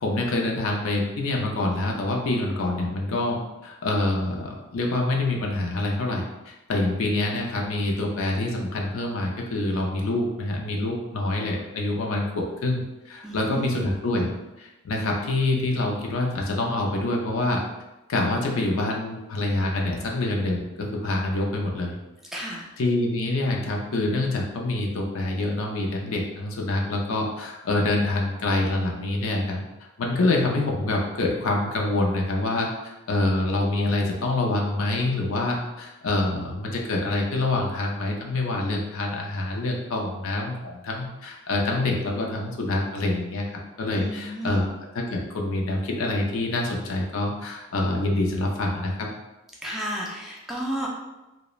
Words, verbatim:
ผมเนี่ยเคยเดินทางไปที่เนี่ยมาก่อนแล้ว แต่ว่าปีก่อน ๆ เนี่ยมันก็ เอ่อ เรียกว่าไม่ได้มีปัญหาอะไรเท่าไร แต่อย่างปีเนี้ยเนี่ยครับมีตัวแปรที่สำคัญเพิ่มมา ก็คือเรามีลูกนะครับ มีลูกน้อยเลย อายุประมาณขวบครึ่ง แล้วก็มีสุนัขด้วยนะครับ ที่ ที่เราคิดว่าอาจจะต้องเอาไปด้วย เพราะว่ากะว่าจะไปอยู่บ้านภรรยากันเนี่ยสักเดือนหนึ่ง ก็คือพากันยกไปหมดเลย ค่ะ ทีนี้เนี่ยครับ คือเนื่องจากก็มีตัวแปรเยอะเนาะ มีทั้งเด็ก ทั้งสุนัข แล้วก็ เอ่อ เดินทางไกลระดับนี้เนี่ยครับ มันก็เลยทำให้ผมแบบเกิดความกังวลนะครับว่า เอ่อ เรามีอะไรจะต้องระวังไหม? หรือว่า เอ่อ มันจะเกิดอะไรขึ้นระหว่างทางไหม? ทั้งไม่ว่าเรื่องทานอาหาร เรื่องเข้าห้องน้ำของทั้ง เอ่อ ทั้งเด็กแล้วก็ทั้งสุนัข อะไรอย่างเงี้ยครับ ก็เลย อืเอ่อ ม ถ้าเกิดคุณมีแนวคิดอะไรที่น่าสนใจก็ เอ่อ ยินดีจะรับฟังนะครับ ค่ะ ก็